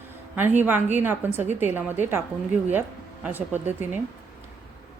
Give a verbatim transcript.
आणि ही वांगी ना आपण सगळी तेलामध्ये टाकून घेऊयात अशा पद्धतीने।